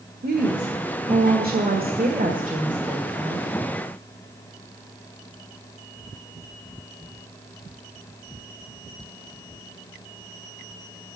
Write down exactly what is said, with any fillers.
Yes. And what shall I say? Asked James politely.